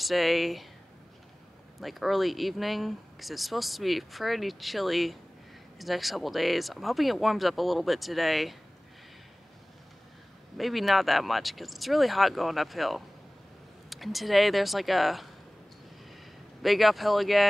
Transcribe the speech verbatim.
Say like early evening because it's supposed to be pretty chilly these next couple days. I'm hoping it warms up a little bit today. Maybe not that much because it's really hot going uphill. And today there's like a big uphill again.